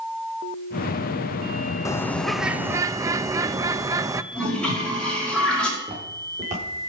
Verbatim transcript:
(no speech)